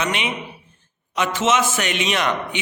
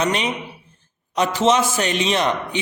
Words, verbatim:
અને अथवा शैलियाँ